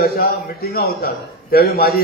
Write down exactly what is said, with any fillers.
अशा मिटिंगा होतात त्यावेळी माझी